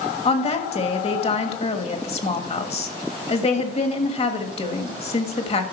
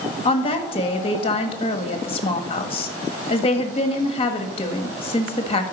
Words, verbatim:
On that day they dined early at the small house, as they had been in the habit of doing since the pack